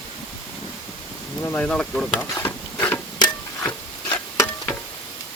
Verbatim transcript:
നന്നായി ഇളക്കി കൊടുക്കാം.